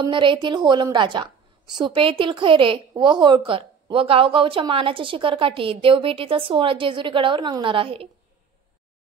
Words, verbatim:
संगमनेर येथील होलम राजा, सुपे येथील खैरे व होळकर व गावगावच्या मानाच्या शिखरकाठी देवभेटीचा सोहळा जेजुरी गडावर रंगणार आहे।